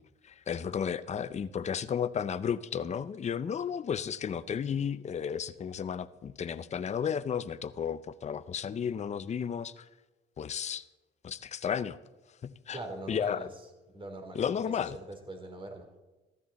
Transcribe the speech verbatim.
Él fue como de, ah, ¿y por qué así como tan abrupto, no? Y yo, no, no, pues es que no te vi, eh, ese fin de semana teníamos planeado vernos, me tocó por trabajo salir, no nos vimos, pues, pues te extraño. Claro, lo Y normal ya, es, lo normal lo es que te normal. presentes después de no verlo.